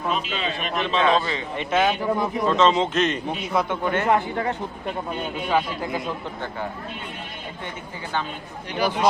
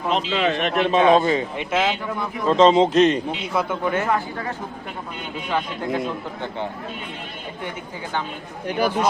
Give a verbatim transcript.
একের মাল হবে এটা ওটা মুখী মুখী কত করে আশি টাকা সত্তর টাকা দুশো আশি টাকা সত্তর টাকা একটু এদিক থেকে দাম এটা